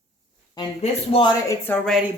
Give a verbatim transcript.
And this water, it's already